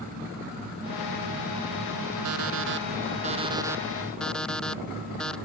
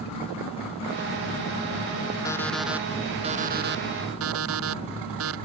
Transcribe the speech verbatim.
(no speech)